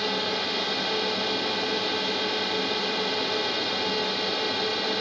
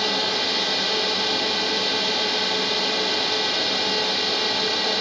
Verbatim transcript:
(no speech)